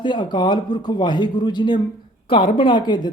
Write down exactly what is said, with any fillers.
ਤੇ ਅਕਾਲ ਪੁਰਖ ਵਾਹਿਗੁਰੂ ਜੀ ਨੇ ਘਰ ਬਣਾ ਕੇ ਦਿੱਤਾ।